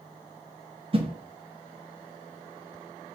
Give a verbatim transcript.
(no speech)